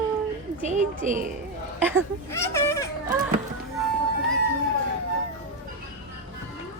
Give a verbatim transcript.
Gigi.